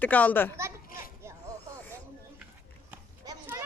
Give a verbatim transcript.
Kaldı.